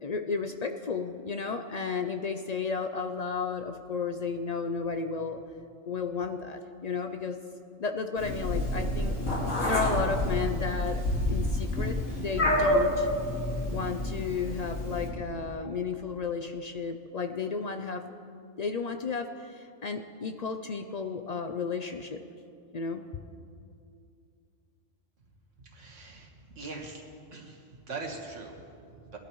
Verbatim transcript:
ir- irrespectful, you know. And if they say it out, out loud, of course they know nobody will will want that, you know, because that, that's what I mean. Like I think there are a lot of men that in secret they don't want to have like a meaningful relationship. Like they don't want to have they don't want to have an equal to equal uh, relationship, you know. Yes, that is true.